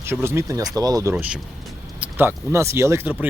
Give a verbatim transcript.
щоб розмітнення ставало дорожчим. Так, у нас є електропривід.